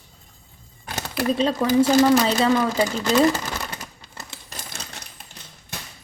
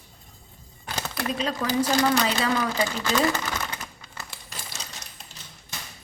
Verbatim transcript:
இதுக்குள்ளே கொஞ்சமாக மைதா மாவு தட்டிட்டு